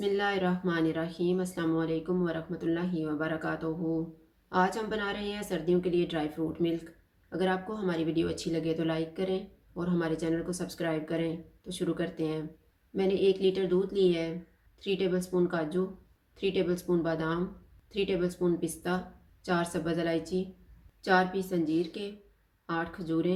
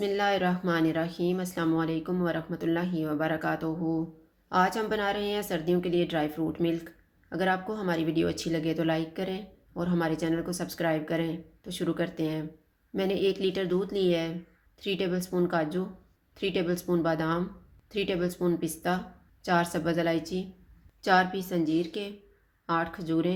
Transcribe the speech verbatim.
बिस्मिल्लाहिर्रहमानिर्रहीम अस्सलाम वालेकुम वरहमतुल्लाहि वबरकातुहू। आज हम बना रहे हैं सर्दियों के लिए ड्राई फ्रूट मिल्क। अगर आपको हमारी वीडियो अच्छी लगे तो लाइक करें और हमारे चैनल को सब्सक्राइब करें। तो शुरू करते हैं। मैंने एक लीटर दूध लिया है। थ्री टेबलस्पून काजू, थ्री टेबलस्पून बादाम, थ्री टेबलस्पून पिस्ता, चार सब्ज़ इलायची, चार पीस अंजीर के, आठ खजूरें,